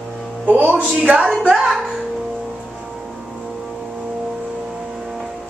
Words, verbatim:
Oh, she got it back!